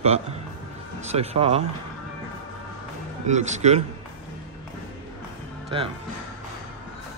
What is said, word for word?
But so far, it looks good. Damn.